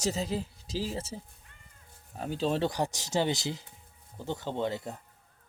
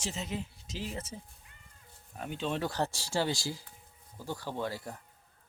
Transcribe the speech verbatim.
খাচ্ছে থাকে, ঠিক আছে। আমি টমেটো খাচ্ছি না বেশি, কত খাবো আর একা।